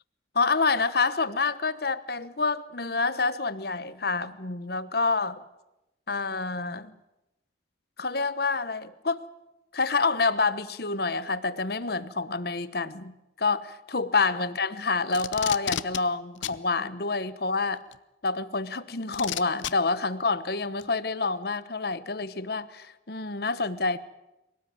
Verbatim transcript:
อ๋ออร่อยนะคะส่วนมากก็จะเป็นพวกเนื้อซะส่วนใหญ่ค่ะอืมแล้วก็อ่าเขาเรียกว่าอะไรพวกคล้ายๆออกแนวบาร์บีคิวหน่อยอะค่ะแต่จะไม่เหมือนของอเมริกันก็ถูกปากเหมือนกันค่ะแล้วก็อยากจะลองของหวานด้วยเพราะว่าเราเป็นคนชอบกินของหวานแต่ว่าครั้งก่อนก็ยังไม่ค่อยได้ลองมากเท่าไหร่ก็เลยคิดว่าอืมน่าสนใจ